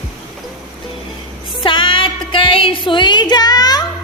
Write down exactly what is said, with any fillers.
સાત કઈ સુઈ જાઓ.